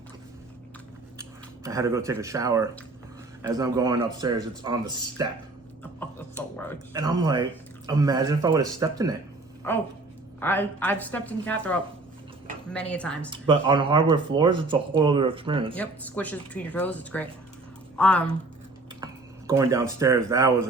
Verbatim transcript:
I had to go take a shower. As I'm going upstairs, it's on the step. Oh, that's the worst. And I'm like, imagine if I would have stepped in it. Oh, I, I've stepped in cat throw many a times. But on hardwood floors, it's a whole other experience. Yep, squishes between your toes, it's great. Um, Going downstairs, that was